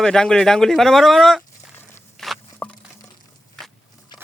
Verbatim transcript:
ডাঙ্গুলি ডাঙ্গুলি মারো মারো মারো